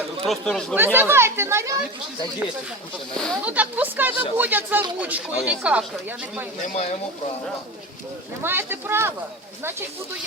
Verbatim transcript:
Просто розверняли. Визивайте наряд. Та є, куча наряд. Ну так пускай виводять за ручку, или як? Я не пойму. Не маємо права. Не маєте права? Значить буду я.